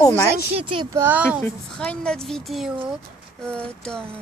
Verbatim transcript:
Ne vous inquiétez pas, on vous fera une autre vidéo euh, dans...